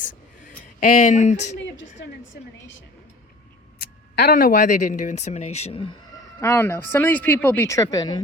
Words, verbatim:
And why couldn't they have just done insemination? I don't know why they didn't do insemination. I don't know. Some of these people be tripping.